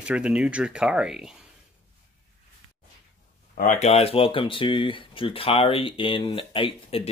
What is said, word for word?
through the new Drukhari. Alright guys, welcome to Drukhari in eighth edition.